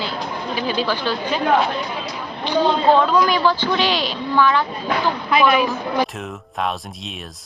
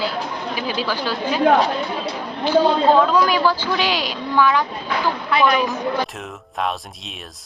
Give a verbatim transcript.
এটা ভেবে কষ্ট হচ্ছে। গরম এবছরে মারাত্মক গরম। two thousand years